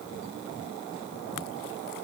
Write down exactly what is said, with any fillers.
(no speech)